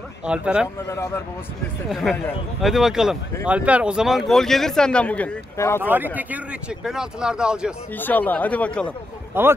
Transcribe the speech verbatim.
Alperen. Paşam'la beraber babasını desteklemeye geldi. Hadi bakalım. Alper o zaman gol gelir senden bugün. Tarih tekerrür edecek. Penaltılarda alacağız. İnşallah. Hadi bakalım. Ama